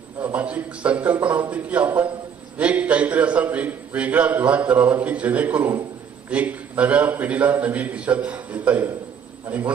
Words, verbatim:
माझी संकल्पना होती की आपण एक काहीतरी असा वेगळा विभाग करावा की जेणेकरून एक नव्या पिढीला नवी दिशा देता येईल आणि